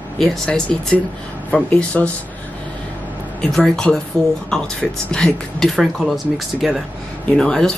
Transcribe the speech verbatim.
yeah, size eighteen from ASOS. A very colorful outfit, like different colors mixed together. You know, I just